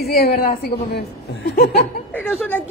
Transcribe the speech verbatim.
Sí, es verdad, cinco papeles. Pero son aquí.